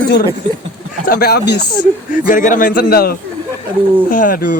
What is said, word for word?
hancur sampai habis gara-gara main sendal. Aduh, aduh.